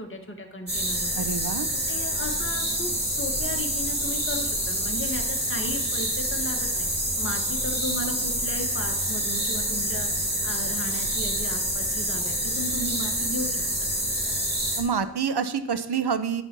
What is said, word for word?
छोट्या छोट्या कंटेनर. अरे वा. ते असं खूप सोप्या रीतीने तुम्ही करू शकता. म्हणजे ह्याच्यात काही पैसे तर लागत नाही. माती तर तुम्हाला कुठल्याही पार्कमधून किंवा तुमच्या राहण्याची जी आसपासची जागा आहे तिथून तुम्ही माती घेऊ शकता. माती अशी कसली हवी